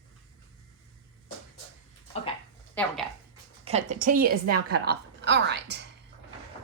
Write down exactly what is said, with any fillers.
Okay, there we go. Cut the T is now cut off. All right.